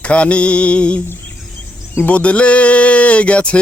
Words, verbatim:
খানি বদলে গেছে।